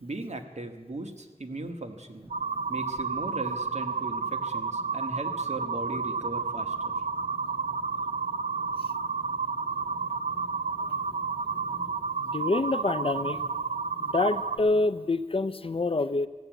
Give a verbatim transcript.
Being active boosts immune function, makes you more resistant to infections, and helps your body recover faster. During the pandemic, that uh, becomes more obvious.